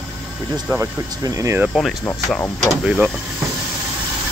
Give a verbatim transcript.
We just have a quick squint in here. The bonnet's not sat on properly, look.